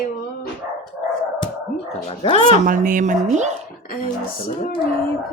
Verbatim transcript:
Hmm, talaga? Sa Malneman ni? I'm sorry.